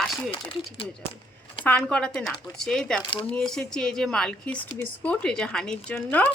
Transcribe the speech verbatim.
কাশি হয়েছে, এটা ঠিক হয়ে যাবে। স্নান করাতে না করছে। এই দেখো নিয়ে এসেছি এই যে মালকিস্ট বিস্কুট, এই যে হানির জন্য।